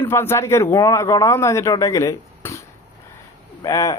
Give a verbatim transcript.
പഞ്ചസാരയ്ക്ക് ഒരു ഗുണം ഗുണമെന്ന് പറഞ്ഞിട്ടുണ്ടെങ്കിൽ